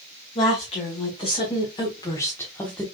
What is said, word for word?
Laughter like the sudden outburst of the